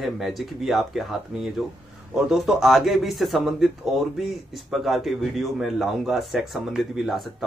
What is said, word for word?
Magic भी आपके हाथ में है जो। और दोस्तों आगे भी इससे संबंधित और भी इस प्रकार के वीडियो मैं लाऊंगा, सेक्स संबंधित भी ला सकता हूं।